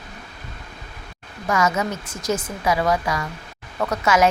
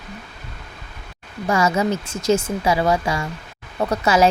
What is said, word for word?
బాగా మిక్స్ చేసిన తర్వాత ఒక కళాయి